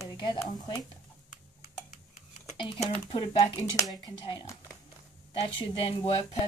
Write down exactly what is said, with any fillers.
There we go, that one clicked. And you can put it back into the red container. That should then work perfectly.